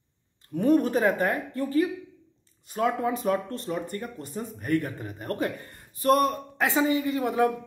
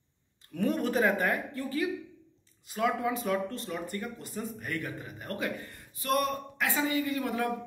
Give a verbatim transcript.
Move होता रहता है, क्योंकि slot one, slot two, slot three का क्वेश्चन वेरी करता रहता है। ओके, सो ऐसा नहीं है कि जी मतलब